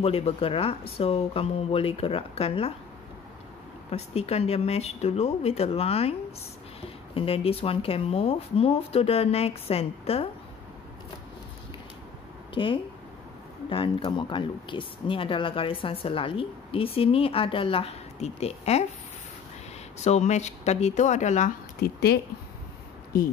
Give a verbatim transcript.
boleh bergerak, so kamu boleh gerakkan lah. Pastikan dia mesh dulu with the lines, and then this one can move move to the next center. Okay, dan kamu akan lukis. Ini adalah garisan selali. Di sini adalah titik F, so match tadi itu adalah titik E.